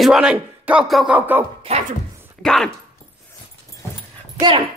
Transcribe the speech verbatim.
He's running. Go, go, go, go. Catch him. Got him. Get him.